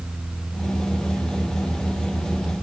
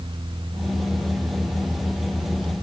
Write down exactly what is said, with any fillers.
(no speech)